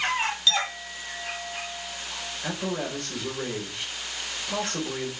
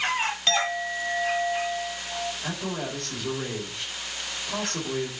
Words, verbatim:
Apparatus is arranged, possibly